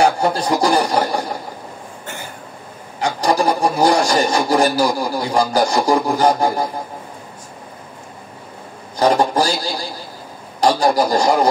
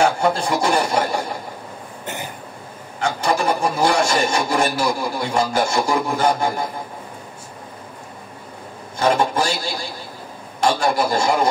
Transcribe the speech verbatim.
একসাথে শুকুরের হয়, একসাথে যখন নূর আসে, শুকুরের নূর, ওই বান্দা শুকুর গুজার হয়। সার্বক্ষণিক আল্লাহর কাছে সর্ব